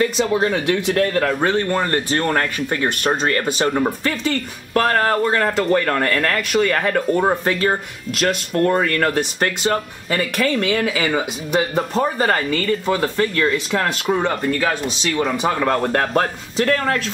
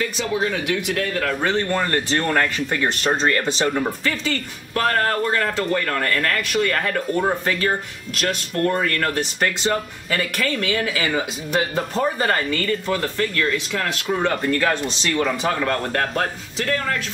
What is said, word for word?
fix that we're going to do today that I really wanted to do on Action Figure Surgery episode number fifty, but uh, we're going to have to wait on it. And actually, I had to order a figure just for, you know, this fix-up, and it came in, and the, the part that I needed for the figure is kind of screwed up, and you guys will see what I'm talking about with that. But today on Action